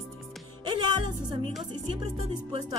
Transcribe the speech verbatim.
Él le habla a sus amigos y siempre está dispuesto a